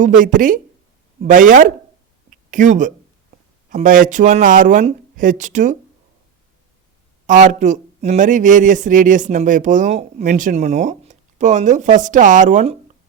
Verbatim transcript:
To by three by r cube நம்ம h one r one h two r two இந்த மாதிரி various radius நம்ம எப்போதும் mention பண்ணுவோம். இப்போ வந்து ஃபஸ்ட்டு r one